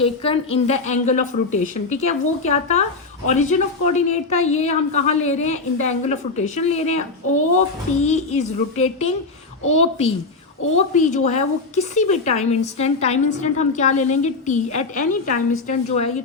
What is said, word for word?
Taken in the angle of rotation, ठीक है। वो क्या था, ओरिजिन ऑफ कोऑर्डिनेट था, ये हम कहाँ ले रहे हैं, in the angle of rotation ले रहे हैं। O P is rotating O P, O P जो है वो किसी भी टाइम इंस्टेंट, टाइम इंस्टेंट हम क्या ले लेंगे T, at any time instant जो है ये